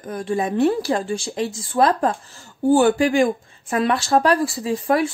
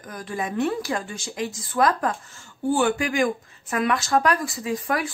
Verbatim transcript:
euh, de la Mink, de chez A D Swap ou euh, P B O. Ça ne marchera pas vu que c'est des foils